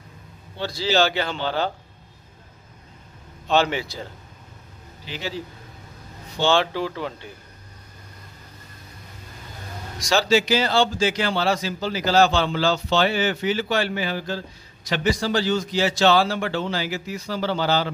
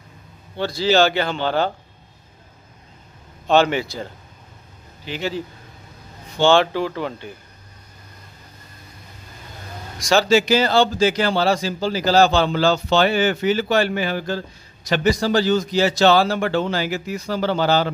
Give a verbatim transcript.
और ये आ गया हमारा आर्मेचर, ठीक है जी, फॉर टू ट्वेंटी। सर देखें, अब देखें हमारा सिंपल निकला है फार्मूला। फील्ड कॉइल में अगर छब्बीस नंबर यूज़ किया है, चार नंबर डाउन आएंगे, तीस नंबर हमारा